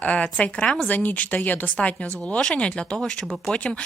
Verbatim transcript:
цей крем за ніч дає достатньо зволоження для того, щоб потім